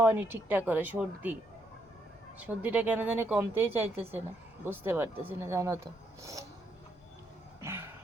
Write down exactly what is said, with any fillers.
হয়নি ঠিকঠাক করে, সর্দি সর্দিটা কেন জানি কমতেই চাইতেছে না, বুঝতে পারতেছি না জানো তো।